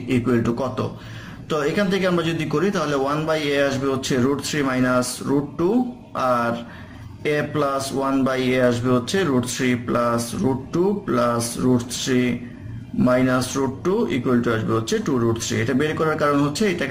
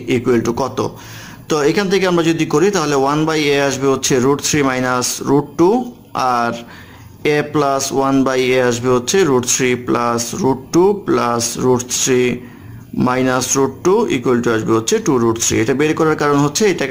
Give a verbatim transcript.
Equal to কত। তো এখান থেকে আমরা যদি করি তাহলে ওয়ান বাই এ আসবে হচ্ছে root three minus root two, R A plus one by এ আসবে হচ্ছে root three plus root two plus root three minus root two equal to আসবে হচ্ছে টু রুট থ্রি। এটা বের করার কারণ হচ্ছে এটা